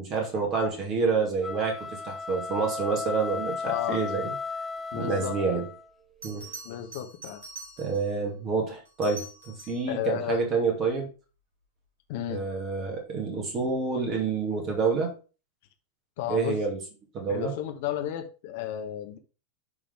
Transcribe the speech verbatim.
مش عارف في مطاعم شهيرة زي ماك وتفتح في مصر مثلا، ولا مش عارف ايه زي الناس دي يعني. بالظبط فعلا. تمام واضح. طيب في كان آه. حاجة تانية. طيب آه الأصول المتداولة، ايه هي الأصول المتداولة؟ الأصول المتداولة ديت آه